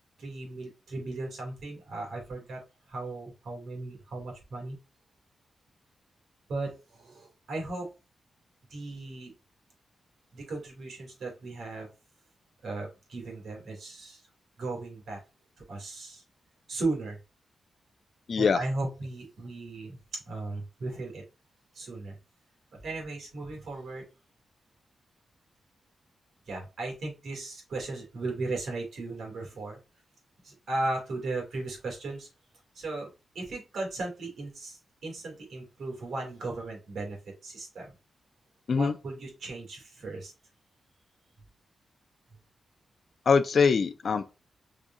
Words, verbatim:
three mil, three billion something. Uh, I forgot how how many how much money. But I hope the the contributions that we have uh, given them is going back to us sooner, or Yeah. I hope we we um, we feel it sooner. But anyways, moving forward, yeah, I think this question will be resonate to number four, uh, to the previous questions. So, if you constantly ins- instantly improve one government benefit system, Mm-hmm. what would you change first? I would say um